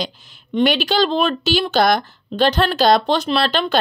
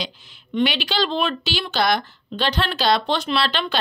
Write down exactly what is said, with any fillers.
medical board team का गठन का पोस्टमार्टम